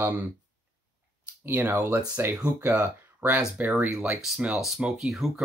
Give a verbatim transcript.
um, you know, let's say hookah, raspberry-like smell, smoky hookah